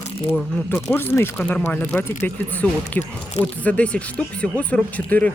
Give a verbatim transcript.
О, ну також знижка нормальна, двадцять п'ять відсотків. От за десять штук всього сорок чотири